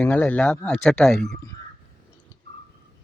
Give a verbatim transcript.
നിങ്ങളെല്ലാം അച്ചട്ടായിരിക്കും.